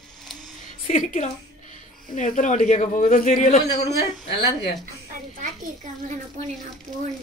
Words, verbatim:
சிரிக்கிறான். இன்னும் எத்தனை வாட்டி கேட்க போகுதுன்னு தெரியல. நல்லா இருக்கு. பாட்டி இருக்காங்க, நான் போனேன் நான் போனேன்